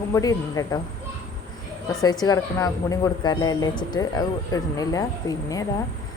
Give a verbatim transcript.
മുടി ഇടുന്നുണ്ട് കേട്ടോ. പ്രസവിച്ച് കിടക്കുന്ന ആൾക്കും കൂടി കൊടുക്കാമല്ലേ അല്ലേ വെച്ചിട്ട് അത് ഇടുന്നില്ല. പിന്നെ ഇതാ